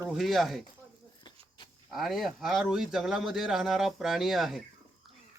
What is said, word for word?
रुई आहे आणि हा रुई जंगलामध्ये राहणारा प्राणी आहे.